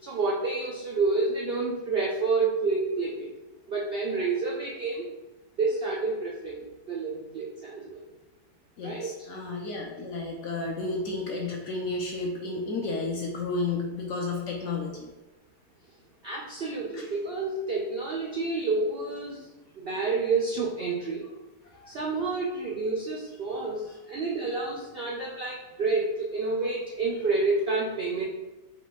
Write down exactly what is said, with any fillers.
So what they used to do is they don't prefer click clicking. But when Razorpay came, they started preferring the link clicks as well. Right? Yes, uh, yeah. Like, uh, do you think entrepreneurship in India is growing because of technology? Absolutely, because technology lowers barriers to entry. Somehow it reduces costs and it allows startup like Bread to innovate in credit card payment